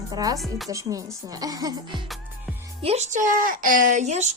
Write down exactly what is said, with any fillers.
teraz i też mięśnie. Jeszcze, e, jeszcze